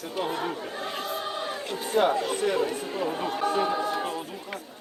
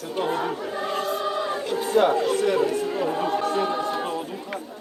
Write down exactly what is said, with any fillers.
Святого Духа. Отця, Сина і Святого Духа, Сина і Святого Духа.